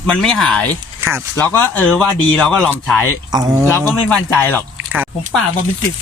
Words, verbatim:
มันไม่หายครับเราก็เออว่าดีเราก็ลองใช้เราก็ไม่มั่นใจหรอกผมปาดมาเป็นสิบ